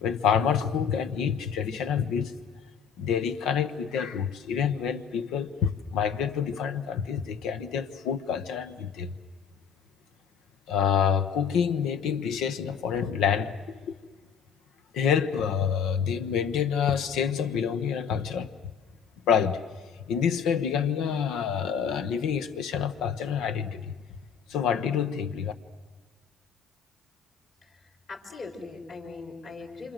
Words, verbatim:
When farmers cook and eat traditional meals, they reconnect with their roots. Even when people migrate to different countries, they carry their food culture and with them. Uh, cooking native dishes in a foreign land help uh, them maintain a sense of belonging and cultural pride. In this way, becoming a uh, living expression of cultural identity. So, what did you think, Lika? Absolutely. I mean, I agree with